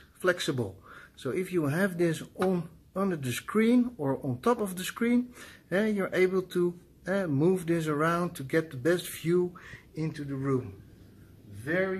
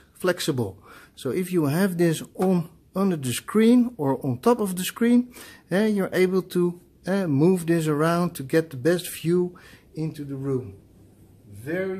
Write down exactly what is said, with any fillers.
flexible. So if you have this on under the screen or on top of the screen, uh, you're able to uh, move this around to get the best view into the room. Very